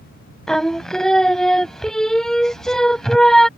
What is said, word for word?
I'm gonna be so proud.